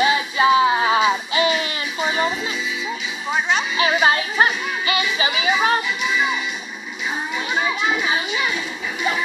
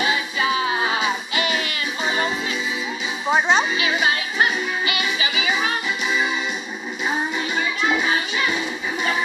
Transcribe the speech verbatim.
Good job. And forward roll next. Forward roll. Everybody, come and show me your roll.